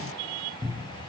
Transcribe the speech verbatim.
(no speech)